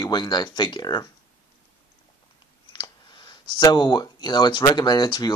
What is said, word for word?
wing knife figure. So, you know, it's recommended to be